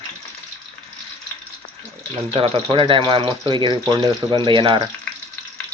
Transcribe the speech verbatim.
नंतर आता थोड्या टायमात मस्तपैकी फोडणीचा सुगंध येणार.